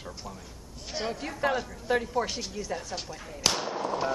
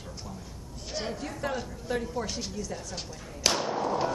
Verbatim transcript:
for plumbing. So if you've got a thirty-four, she could use that at some point, maybe.